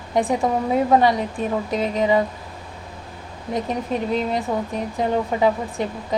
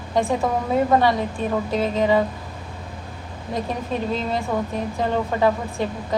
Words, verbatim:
ऐसे तो मम्मी भी बना लेती है रोटी वगैरह, लेकिन फिर भी मैं सोचती हूँ चलो फटाफट से